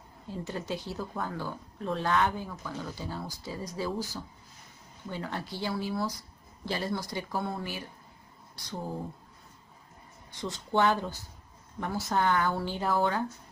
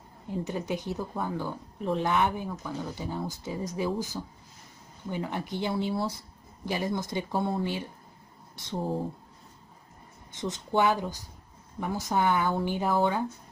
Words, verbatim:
entre el tejido cuando lo laven o cuando lo tengan ustedes de uso. Bueno, aquí ya unimos, ya les mostré cómo unir su, sus cuadros. Vamos a unir ahora